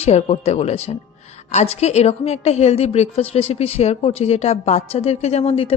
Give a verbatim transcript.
Share করতে বলেছেন। আজকে এরকমই একটা হেলদি ব্রেকফাস্ট রেসিপি শেয়ার করছি যেটা বাচ্চাদেরকে যেমন দিতে